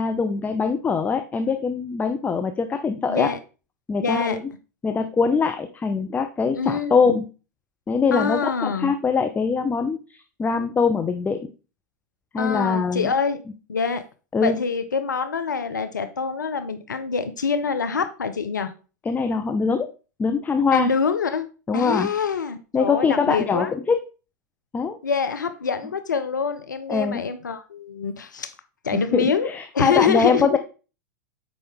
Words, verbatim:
dùng cái bánh phở ấy, em biết cái bánh phở mà chưa cắt thành sợi á, người ta dạ. người ta cuốn lại thành các cái chả ừ. tôm. Thế nên là à. nó rất là khác với lại cái món ram tôm ở Bình Định. Hay à, là chị ơi, dạ. Ừ. Vậy thì cái món đó là là chả tôm đó là mình ăn dạng chiên hay là hấp hả chị nhỉ? Cái này là họ nướng, nướng than hoa. À, nướng hả? Đúng à. rồi. Đây có khi các bạn nhỏ cũng thích. Dạ, yeah, hấp dẫn quá chừng luôn. Em nghe ừ. mà em còn chảy nước miếng. Hai bạn nhà em có thể